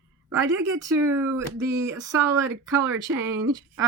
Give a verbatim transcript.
Well, I did get to the solid color change